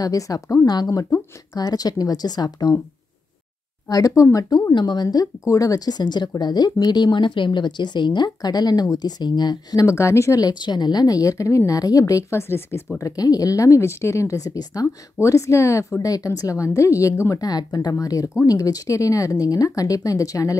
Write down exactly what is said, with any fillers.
வே சாப்பிட்டோம். நாங்கள் மட்டும் கார சட்னி வச்சு சாப்பிட்டோம். அடுப்பை மட்டும் நம்ம வந்து கூட வச்சு செஞ்சிடக்கூடாது. மீடியமான ஃப்ளேமில் வச்சு செய்யுங்க. கடலெண்ணெய் ஊற்றி செய்யுங்க. நம்ம கார்னிஷ் யுவர் லைஃப் சேனலில் நான் ஏற்கனவே நிறைய பிரேக்ஃபாஸ்ட் ரெசிபிஸ் போட்டிருக்கேன். எல்லாமே வெஜிடேரியன் ரெசிபிஸ் தான். ஒரு சில ஃபுட் ஐட்டம்ஸில் வந்து எக்கு மட்டும் ஆட் பண்ணுற மாதிரி இருக்கும். நீங்கள் வெஜிடேரியனாக இருந்தீங்கன்னா கண்டிப்பாக இந்த சேனலை